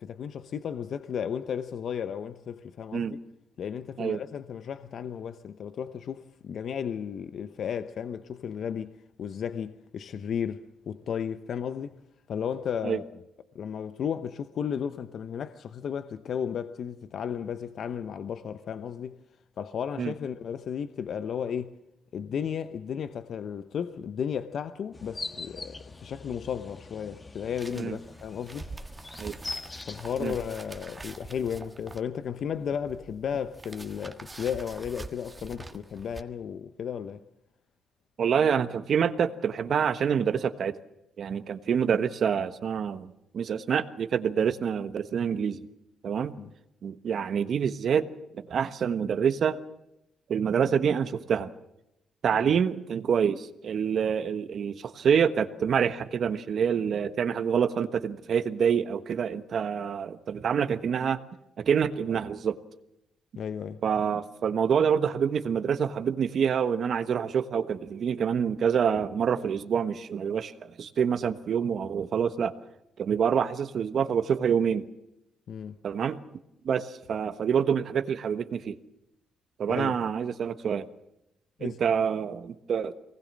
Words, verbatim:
في تكوين شخصيتك بالذات ل- وانت لسه صغير او انت طفل، فاهم قصدي؟ امم. لان انت في ايوه. المدرسه انت مش رايح تتعلم وبس، انت بتروح تشوف جميع ال- الفئات، فاهم؟ بتشوف الغبي والذكي، الشرير والطيب، فاهم قصدي؟ فلو انت ايوه. لما بتروح بتشوف كل دول، فانت من هناك شخصيتك بقى بتتكون بقى، بتبتدي تتعلم بقى ازاي تتعامل مع البشر، فاهم قصدي؟ فالحوار انا شايف ان امم. المدرسه دي بتبقى اللي هو ايه، الدنيا الدنيا بتاعت الطفل، الدنيا بتاعته بس في شكل مصغر شويه، بتبقى هي دي المدرسه، امم. فاهم قصدي؟ ايوه. فالحوار امم. آه، بيبقى حلو يعني كده. طب انت كان في ماده بقى بتحبها في ال- في ابتدائي او اعدادي او كده، اكتر ماده كنت بتحبها يعني وكده ولا ايه؟ والله انا كان في ماده كنت بحبها عشان المدرسه بتاعتها. يعني كان في مدرسه اسمها ميس اسماء، دي كانت بتدرسنا بتدرس لنا انجليزي. تمام. مم. يعني دي بالذات كانت احسن مدرسه في المدرسه دي انا شفتها. تعليم كان كويس، ال- ال- الشخصيه كانت مرحه كده، مش اللي هي اللي تعمل حاجه غلط فانت تت- فهي تتضايق او كده. انت انت بتعاملك اكنها اكنك ابنها بالظبط. ايوه ايوه. ف- فالموضوع ده برضه حببني في المدرسه وحببني فيها، وان انا عايز اروح اشوفها. وكانت بتديني كمان كذا مره في الاسبوع، مش ما بيبقاش حصتين مثلا في يوم او خلاص، لا، كان بيبقى اربع حصص في الاسبوع فبشوفها يومين. مم. تمام. بس ف... فدي برضه من الحاجات اللي حببتني فيه. طب انا ايوه. عايز اسالك سؤال. انت اسأل. انت